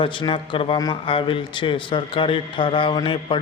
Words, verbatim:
રચના કરવામાં આવેલ છે. સરકારી ઠરાવને